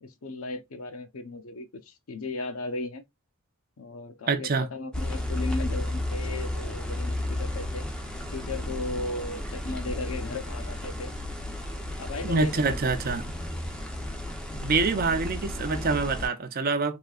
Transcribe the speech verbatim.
School life के बारे में फिर मुझे भी कुछ चीज़ें याद आ गई हैं। और काफ़ी अच्छा अच्छा। था अपने स्कूलिंग में जब उनके पेरेंट्स टिकट करते हैं, टीचर को चकमा दे करके घर आता था फिर। आप आए कभी? अच्छा अच्छा अच्छा। मेरी भागने की समस्या मैं बताता हूँ, चलो अब आप